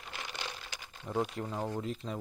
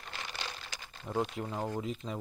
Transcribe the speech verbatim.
років на рік не